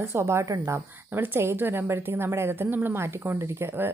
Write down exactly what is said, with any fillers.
അത് സ്വാഭാവികമായിട്ടുണ്ടാകും. നമ്മൾ ചെയ്തു വരുമ്പോഴത്തേക്കും നമ്മുടെ ഇടത്തിന് നമ്മൾ മാറ്റിക്കൊണ്ടിരിക്കുക